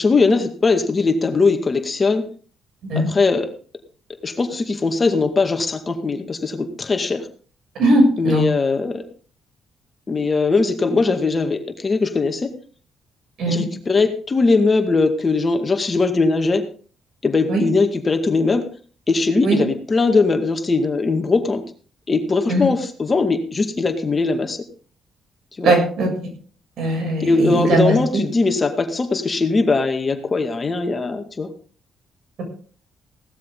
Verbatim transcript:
J'avoue, il y en a, c'est voilà, c'est comme dit les tableaux, ils collectionnent. Mmh. Après, heu, je pense que ceux qui font ça, ils en ont pas genre cinquante mille parce que ça coûte très cher. Mais Non. heu, mais heu, même c'est comme moi j'avais j'avais quelqu'un que je connaissais qui Mmh. récupérait tous les meubles que les gens genre si moi je déménageais et ben, il Oui. venait récupérer tous mes meubles et chez lui, il Oui. avait plein de meubles. Genre c'était une, une brocante et il pourrait franchement Mmh. f vendre, mais juste il accumulait, il amassait. Tu vois? Ouais, OK. Heu Et au et au il bout d'un moment, tu te dis: «Mais ça a pas de sens» parce que chez lui, bah, il y a quoi? Il y a rien, il y a tu vois?